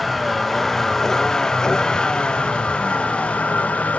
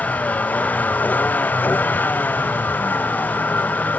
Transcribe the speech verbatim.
(no speech)